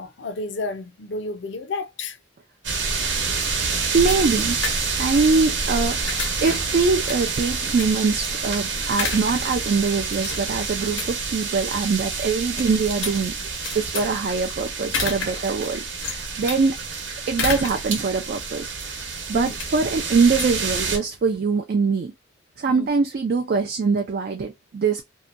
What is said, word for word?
reason. Do you believe that? Maybe. I mean, uh, if we uh, take humans uh, as, not as individuals but as a group of people, and that everything we are doing is for a higher purpose, for a better world, then it does happen for a purpose. But for an individual, just for you and me, sometimes we do question that why did this